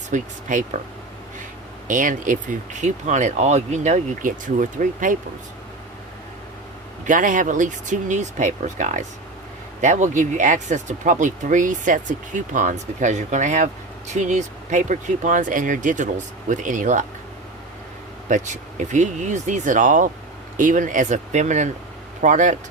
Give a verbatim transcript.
week's paper. And if you coupon it all, you know you get two or three papers. You got to have at least two newspapers, guys. That will give you access to probably three sets of coupons, because you're going to have two newspaper coupons and your digitals with any luck. But if you use these at all, even as a feminine product,